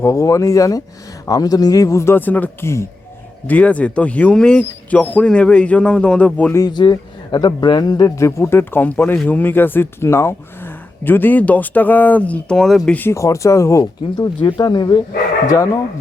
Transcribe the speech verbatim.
ভগবানই জানে, আমি তো নিজেই বুঝতে পারছি না এটা কী, ঠিক আছে। তো হিউমিক যখনই নেবে, এই জন্য আমি তোমাদের বলি যে একটা ব্র্যান্ডেড রেপুটেড কোম্পানির হিউমিক অ্যাসিড নাও, যদি দশ টাকা তোমাদের বেশি খরচা হোক, কিন্তু যেটা নেবে জানো